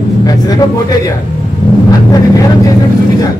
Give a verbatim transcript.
ఖచ్చితంగా పోతే చేయాలి. అంతటి నేరం చేసినట్టు చూపించాలి.